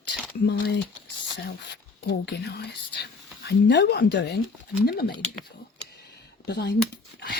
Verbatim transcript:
myself organised. I know what I'm doing. I've never made it before, but I, I